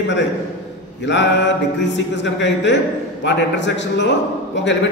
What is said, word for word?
మరి ఇలా decrease sequence కనుక అయితే వాటి ఇంటర్సెక్షన్లో ఒక ఎలిమెంట్